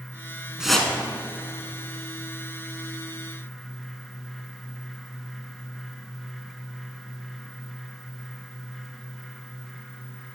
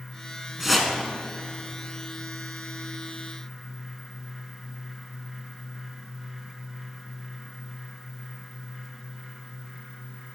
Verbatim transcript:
(no speech)